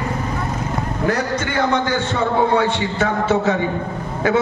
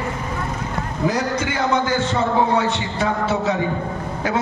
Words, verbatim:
নেত্রী আমাদের সর্বময় সিদ্ধান্তকারী।